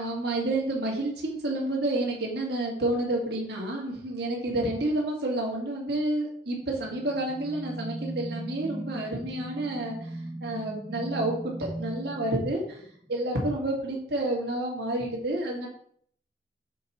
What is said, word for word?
ஆமா. இதுல இந்த மகிழ்ச்சின்னு சொல்லும்போது எனக்கு என்னது தோணுது அப்டின்னா, எனக்கு இத ரெண்டு விதமா சொல்லலாம். ஒண்ணு வந்து இப்ப சமீப காலங்கள்ல நான் சமைக்கிறது எல்லாமே ரொம்ப அருமையான அ நல்ல அவுட்புட் நல்லா வருது. எல்லாருக்கும் ரொம்ப பிடித்த உணவா மாறிடுது. அதனால